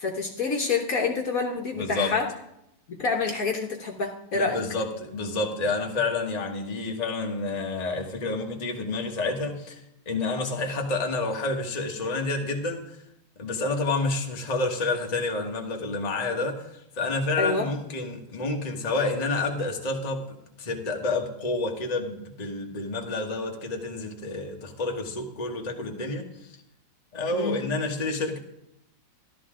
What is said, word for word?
فتشتري شركة انت تبقى المدير بالظبط. بتاعها، بتعمل الحاجات اللي انت بتحبها. ايه ب- رأيك؟ بالظبط بالظبط يعني انا فعلا يعني دي فعلا آه، الفكره اللي ممكن تيجي في دماغي ساعتها، ان انا صحيح حتى انا لو حابب الش- الشغلانه ديت جدا، بس انا طبعا مش مش هقدر اشتغلها تاني بعد المبلغ اللي معايا ده. فانا فعلا ايوه. ممكن ممكن سواء ان انا ابدا ستارت اب، تبدا بقى بقوه كده بال- بالمبلغ دوت كده، تنزل ت- تخترق السوق كله وتاكل الدنيا، او ان انا امم. اشتري شركه.